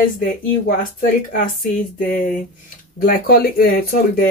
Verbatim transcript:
the E W A S, steric acid, the glycolic, uh, sorry, the